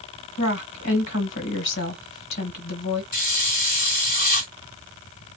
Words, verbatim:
Rock and comfort yourself, tempted the voice.